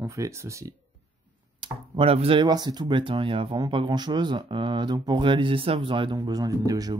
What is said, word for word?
on fait ceci. Voilà, vous allez voir, c'est tout bête, hein, il n'y a vraiment pas grand chose. Euh, donc pour réaliser ça, vous aurez donc besoin d'une vidéo géométrique.